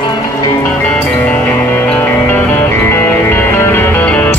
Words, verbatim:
(no speech)